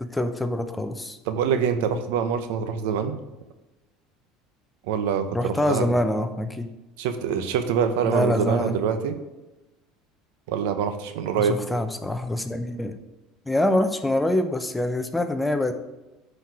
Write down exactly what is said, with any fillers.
ت- تبرد خالص. طب بقول لك ايه، انت رحت بقى مرسى مطروح زمان ولا كنت رحتها رحتها زمان، امتى؟ اه اكيد. شفت شفت بقى الفرق ما لا بين لا زمان زمان. ودلوقتي ولا ما رحتش من قريب؟ شفتها بصراحة، بس يعني يعني انا ما رحتش من قريب، بس يعني سمعت ان هي بقت